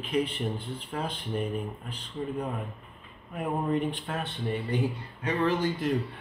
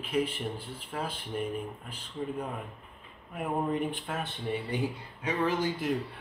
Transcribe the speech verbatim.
Vacations is fascinating. I swear to God. My own readings fascinate me. I really do.